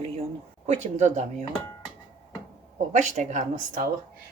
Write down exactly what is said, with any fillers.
бульйону. Потім додам його. О, бачите, як гарно стало.